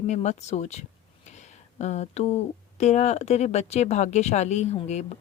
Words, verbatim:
में मत सोच। तू तेरा तेरे बच्चे भाग्यशाली होंगे,